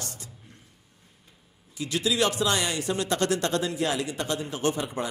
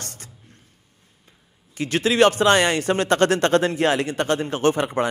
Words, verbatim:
कि जितनी भी अफसराएं आई सबने तकदन तकदन किया, लेकिन तकदन का कोई फर्क पड़ा